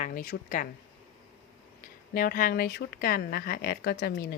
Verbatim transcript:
างในชุดกันแนวทางในชุดกันนะคะแอดก็จะมี